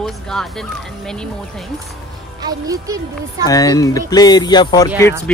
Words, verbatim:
rose garden and many more things. And you can do something. And play area for yeah. kids.